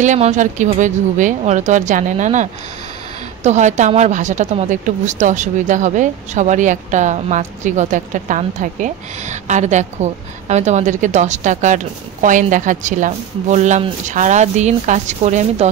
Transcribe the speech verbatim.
গেলে মানুষ আর কীভাবে ধুবে, ওরা তো আর জানে না না। তো হয়তো আমার ভাষাটা তোমাদের একটু বুঝতে অসুবিধা হবে, সবারই একটা মাতৃগত একটা টান থাকে। আর দেখো আমি তোমাদেরকে দশ টাকার কয়েন দেখাচ্ছিলাম, বললাম সারা দিন কাজ করে আমি দশ